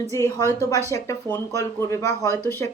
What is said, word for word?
যে হয়তো বা সে একটা ফোন কল করবে বা হয়তো সে